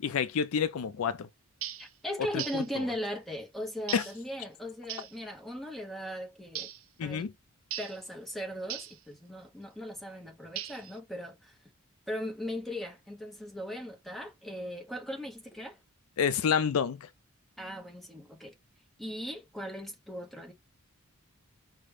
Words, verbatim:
y Haikyuu tiene como cuatro Es que o la tres gente no punto entiende el ocho. arte, o sea, también, o sea, mira, uno le da de que hay Ujú. perlas a los cerdos y pues no, no, no la saben aprovechar, ¿no? Pero, pero me intriga, entonces lo voy a anotar. Eh, ¿cuál, cuál me dijiste que era? Eh, Slam Dunk. Ah, buenísimo, ok. ¿Y cuál es tu otro?